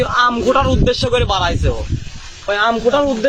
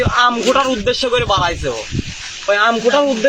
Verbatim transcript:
আম গোটার উদ্দেশ্য করে বানাইছে। ওই আম গোটার উদ্দেশ্য